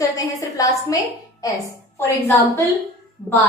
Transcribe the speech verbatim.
करते हैं सिर्फ लास्ट में एस। For example bye,